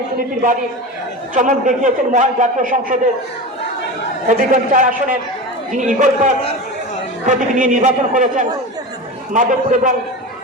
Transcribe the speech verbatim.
নীতির বাড়ি চমক দেখিয়েছেন মহান জাতীয় সংসদের হবিগঞ্জ চার আসনের যিনি ইগল পাস প্রতীক নিয়ে নির্বাচন করেছেন মাধবপুর এবং